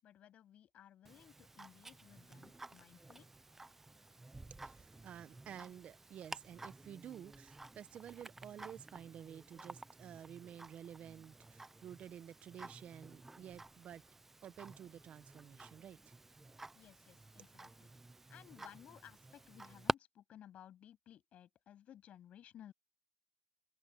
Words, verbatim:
but whether we are willing to engage with them mindfully. Um, and yes, and if we do, festival will always find a way to just uh, remain relevant, rooted in the tradition, yet but open to the transformation, right? Yes, yes, exactly. And one more aspect we haven't spoken about deeply yet is the generational.